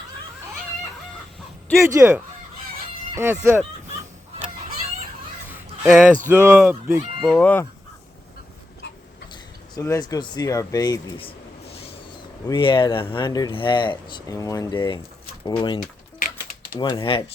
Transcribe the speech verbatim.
Teacher. Yes, sir. Yes, sir, big boy. So let's go see our babies. We had a hundred hatch in one day. Or in one hatch